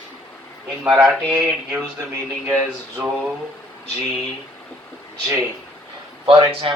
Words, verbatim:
In Marathi, it gives the meaning as zo, ji, j. For example,